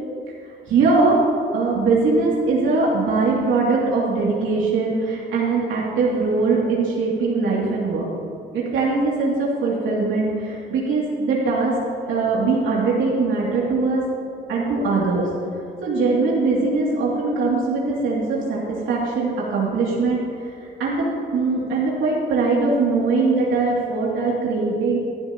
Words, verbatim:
Here, uh, busyness is a byproduct of dedication and an active role in shaping life and work. It carries a sense of fulfillment because the task uh, we undertake matter to us and to others. So, genuine busyness often comes with a sense of satisfaction, accomplishment, and the mm, and the quite pride of knowing that our effort are creating